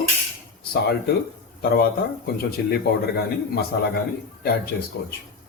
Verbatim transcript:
Salt, తర్వాత కొంచెం chilli powder కానీ మసాలా కానీ యాడ్ చేసుకోవచ్చు.